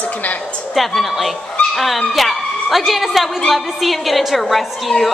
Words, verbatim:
to connect. Definitely. Um, yeah, like Jana said, we'd love to see him get into a rescue.